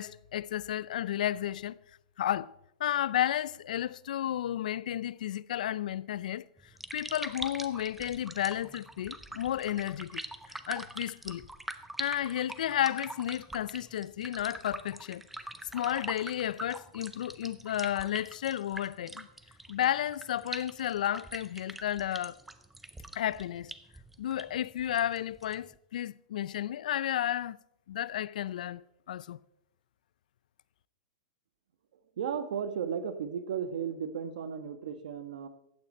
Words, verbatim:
rest, exercise, and relaxation. All uh, balance helps to maintain the physical and mental health. People who maintain the balance feel more energetic and peaceful. Uh, healthy habits need consistency, not perfection. Small daily efforts improve im- uh, lifestyle over time. Balance supporting a long-term health and uh, happiness. Do if you have any points, please mention me. I will uh, that I can learn also. Yeah, for sure. Like a physical health depends on a nutrition. Uh,